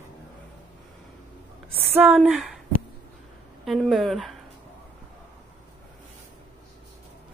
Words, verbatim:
sun and moon.